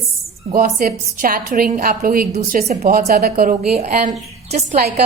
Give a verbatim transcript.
gossips, chattering आप लोग एक दूसरे से बहुत ज्यादा करोगे एंड जस्ट लाइक